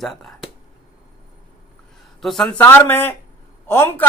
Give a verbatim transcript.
जाता है। तो संसार में ओम का